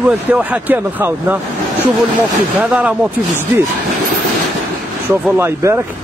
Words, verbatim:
الالوان تاعها كامل خاوتنا. شوفوا الموتيف هذا راه موتيف جديد، شوفوا الله يبارك.